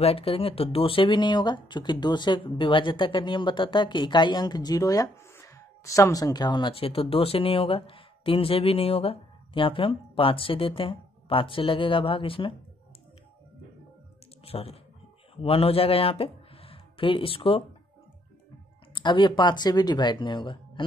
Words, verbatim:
Divide करेंगे तो दो से भी नहीं होगा, क्योंकि दो से विभाज्यता का नियम बताता है कि इकाई अंक जीरो या सम संख्या होना चाहिए, तो दो से नहीं होगा, तीन से भी नहीं होगा, तो यहाँ पे हम पाँच से देते हैं, पाँच से लगेगा भाग, इसमें सॉरी वन हो जाएगा यहाँ पे। फिर इसको अब ये पाँच से भी डिवाइड नहीं होगा, है ना।